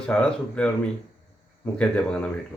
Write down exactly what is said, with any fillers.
शाळा सुटल्यावर मी मुख्याध्यापकांना भेटलो.